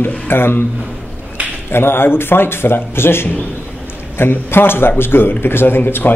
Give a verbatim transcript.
Um, and I would fight for that position. And part of that was good, because I think it's quite